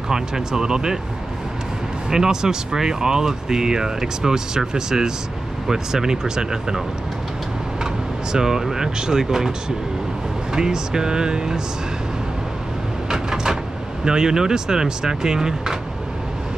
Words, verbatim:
contents a little bit. And also spray all of the uh, exposed surfaces with seventy percent ethanol. So I'm actually going to these guys. Now you'll notice that I'm stacking